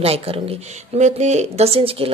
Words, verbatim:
बुनाई करूंगी। मैं उतनी दस इंच की